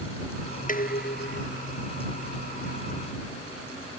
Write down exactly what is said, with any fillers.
(no speech)